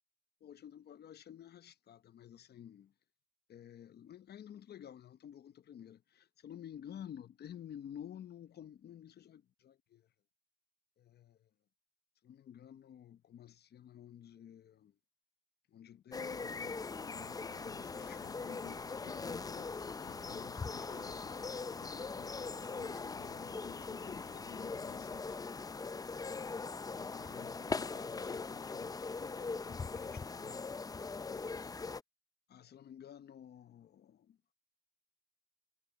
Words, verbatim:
Pô, a última temporada eu achei meio arrastada, mas assim, é, ainda muito legal, né? Não tão boa quanto a primeira. Se eu não me engano, terminou no, com- no início de uma, de uma guerra. É, se eu não me engano, com uma cena onde, onde o David ah, se eu não me engano,